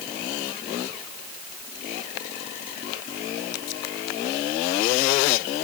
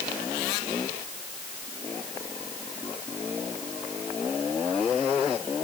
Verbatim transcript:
(no speech)